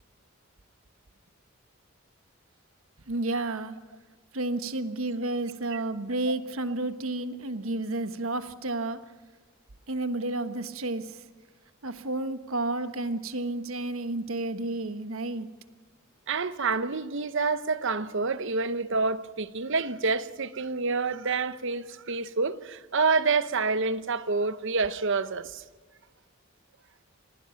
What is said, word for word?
Yeah, friendship gives us a break from routine and gives us laughter in the middle of the stress. A phone call can change an entire day, right? And family gives us a comfort even without speaking, like just sitting near them feels peaceful. Uh, their silent support reassures us.